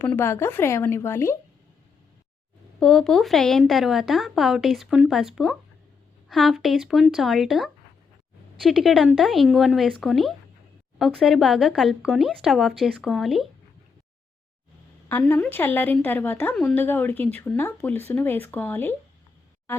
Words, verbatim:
Spoon బాగా fry అవ్వనివ్వాలి. పోపు fry అయిన తర్వాత పావు టీ స్పూన్ పసుపు, హాఫ్ టీ స్పూన్ సాల్ట్, చిటికెడంతా ఇంగువను వేసుకొని ఒకసారి బాగా కలుపుకొని స్టవ్ ఆఫ్ చేసుకోవాలి. అన్నం చల్లారిన తర్వాత ముందుగా ఉడికించుకున్న పులుసును వేసుకోవాలి.